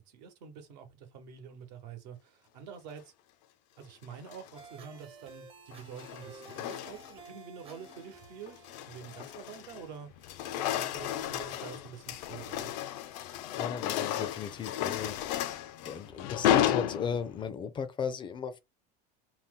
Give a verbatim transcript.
Zuerst so ein bisschen auch mit der Familie und mit der Reise. Andererseits, also ich meine auch, auch zu hören, dass dann die Bedeutung des Landes irgendwie eine Rolle für dich spielt. Wegen Gastarbeit oder? Ja, definitiv. Das hat äh, mein Opa quasi immer